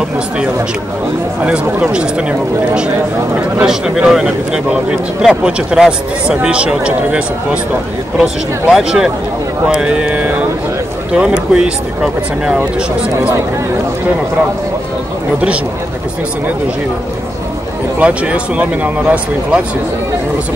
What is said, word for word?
je lažno, a ne zbog toga što se to nije moglo riješiti. Dakle, prosječna mirovina bi trebala biti, treba početi rast sa više od četrdeset posto prosječne plaće, koja je, to je omjer koji je isti, kao kad sam ja otišao sa mjesta premijera. To je napravno neodrživo, dakle s tim se ne doživi. Jer plaće jesu nominalno rasle inflacije.